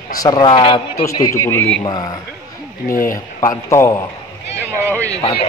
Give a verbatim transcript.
seratus tujuh puluh lima. Ini pantol. Pantol.